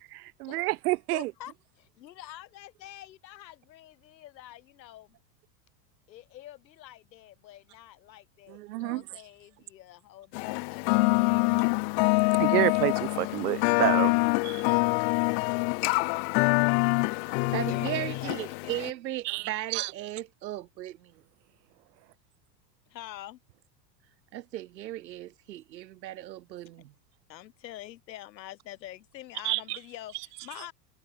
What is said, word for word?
Green. You know, I'm just saying, you know how greens is, uh, you know, it, it'll be like that, but not like that. You mm-hmm. know what I'm saying? It'll be a whole thing. Gary play too fucking much, though. Gary did everybody ass up with me. How? I said Gary ass hit everybody up but me. I'm telling you, he said on my Snapchat, send me all them videos. My